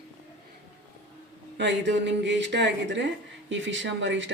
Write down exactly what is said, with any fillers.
ಇದು ನಿಮಗೆ ಇಷ್ಟ ಆಗಿದ್ರೆ, ಈ ಫಿಶ್ ಸಾಂಬಾರು ಇಷ್ಟ